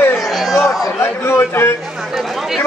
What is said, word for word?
Grazie, grazie.